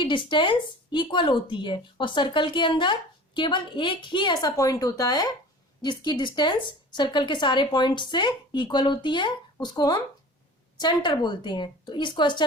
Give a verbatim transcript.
Distance equal होती है और सर्कल के अंदर केवल एक ही ऐसा पॉइंट होता है जिसकी डिस्टेंस सर्कल के सारे पॉइंट्स से इक्वल होती है, उसको हम सेंटर बोलते हैं। तो इस क्वेश्चन